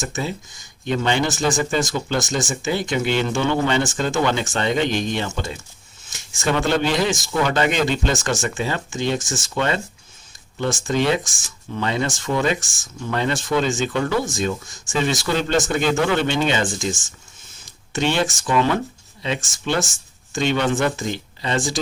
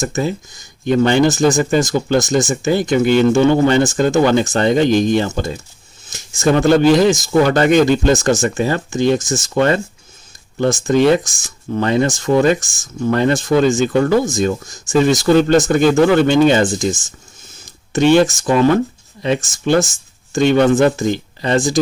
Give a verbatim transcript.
सकते हैं, ये माइनस ले सकते हैं, इसको प्लस ले सकते हैं, क्योंकि इन दोनों को माइनस करें तो वन एक्स आएगा, यही यहाँ पर है। इसका मतलब ये है, इसको हटा के रिप्लेस कर सकते हैं आप, three x square plus three x minus four x minus four is equal to zero. सिर्फ इसको रिप्लेस करके दोनों remaining as it is, three x common, x plus three one ज़ा थ्री एज इट इज